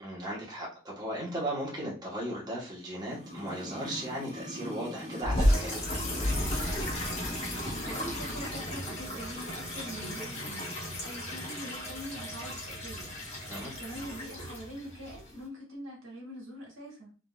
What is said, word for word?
إمم، عندِك حق. طب هو إمتى بقى ممكن التغيُّر ده في الجينات ما يظهرش يعني تأثير واضح كده على الأجيال اللي بعدين؟ هو في فرق كبير بين التأثير الجيني الحاد أو التحول الكمي لخواص فطرية، اهم. كمان البيئة حوالين الكائن ممكن تمنع التغيير من الظهور أساسا.